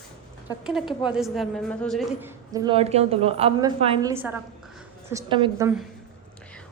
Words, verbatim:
रखे रखे पौधे इस घर में। मैं सोच रही थी जब लौट के आऊँ तो लो। अब मैं फाइनली सारा सिस्टम एकदम